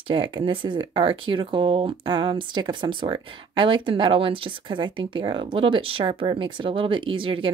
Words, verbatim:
stick, and this is our cuticle um, stick of some sort. I like the metal ones just because I think they are a little bit sharper. It makes it a little bit easier to get